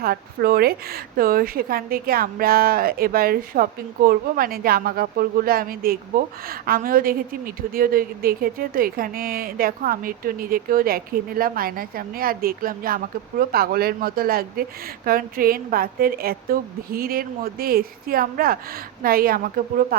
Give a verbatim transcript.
Third ফ্লোরে। তো সেখান থেকে আমরা এবার শপিং করব, মানে জামা কাপড়গুলো আমি দেখব। আমিও দেখেছি, মিঠুদিও দেখেছে। তো এখানে দেখো আমি একটু নিজেকেও দেখিয়ে নিলাম আয়নার সামনে, আর দেখলাম যে আমাকে পুরো পাগলের মতো লাগছে, কারণ ট্রেন বাসের এত ভিড়ের মধ্যে এসছি আমরা, তাই আমাকে পুরো